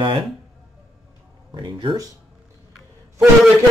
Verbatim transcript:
nine, Rangers. For the